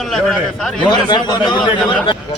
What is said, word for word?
sir